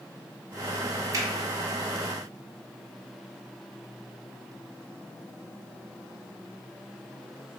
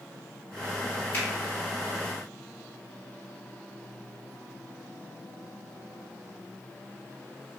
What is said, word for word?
(no speech)